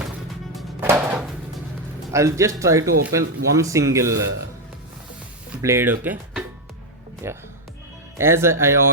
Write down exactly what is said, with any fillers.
I'll just try to open one single uh, blade. Okay, yeah, as I, I